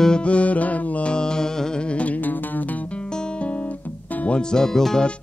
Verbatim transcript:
River and line. Once I built that